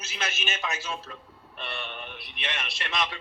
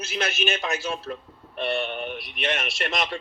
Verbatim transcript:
vous imaginez par exemple, euh, je dirais un schéma un peu